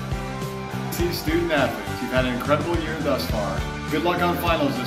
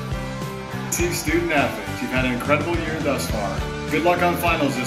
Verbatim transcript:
Student athletes, you've had an incredible year thus far. Good luck on finals this